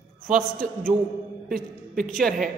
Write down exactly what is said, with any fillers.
first जो picture है